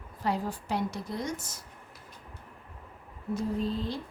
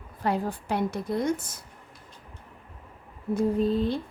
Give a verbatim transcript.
Five of Pentacles, the Wheel,